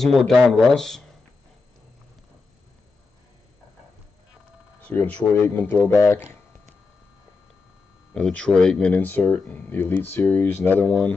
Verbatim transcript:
more down Russ. So we got a Troy Aikman throwback. Another Troy Aikman insert in the Elite Series. Another one.